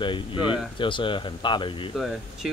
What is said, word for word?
的鱼，就是很大的鱼。对，青